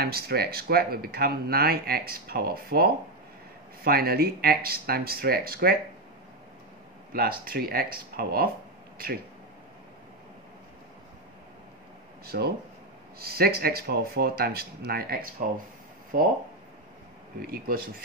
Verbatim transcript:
times three x squared will become nine x power four. Finally, x times three x squared plus three x power of three. So six x power four times nine x power four will equal to